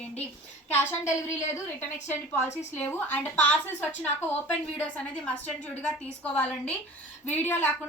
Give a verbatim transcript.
Cash on delivery లేదు, return exchange policies లేవు. And parcels వచ్చినాక ఓపెన్ వీడియోస్ అనేది మస్ట్ అండ్ షుడ్ గా తీసుకోవాలండి. వీడియో లేకుండా